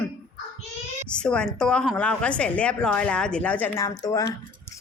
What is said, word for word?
ส่วนตัวของเราก็เสร็จเรียบร้อยแล้วเดี๋ยวเราจะนำตัว